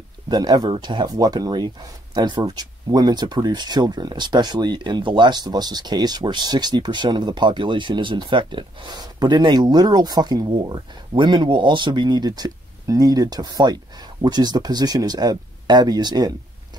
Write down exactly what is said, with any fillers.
than ever to have weaponry and for ch women to produce children, especially in The Last of Us's case, where sixty percent of the population is infected. But in a literal fucking war, women will also be needed to needed to fight, which is the position as Ab Abby is in.